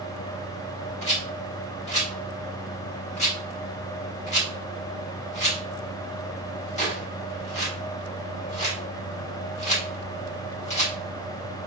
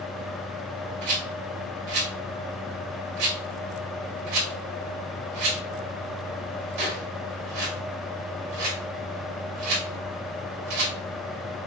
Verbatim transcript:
(no speech)